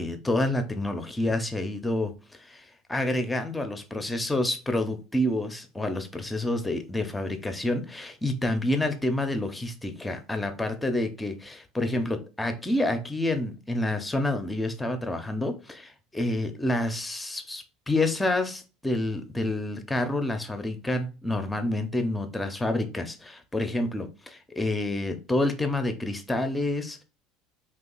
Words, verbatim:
eh, toda la tecnología se ha ido agregando a los procesos productivos o a los procesos de, de fabricación y también al tema de logística, a la parte de que, por ejemplo, aquí, aquí en, en la zona donde yo estaba trabajando, eh, las piezas del, del carro las fabrican normalmente en otras fábricas. Por ejemplo, eh, todo el tema de cristales